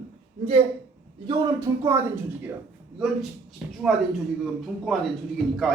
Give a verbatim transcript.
이제 이 경우는 분권화된 조직이에요. 이건 집중화된 조직은 분권화된 조직이니까